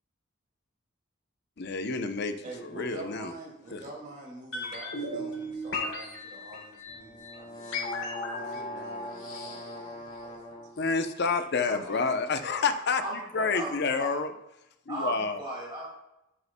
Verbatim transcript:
Yeah, you in the matrix hey, for real now. Mind, would y'all mind moving back to the start to the Man, stop that, bro. You crazy, Harold. You, uh,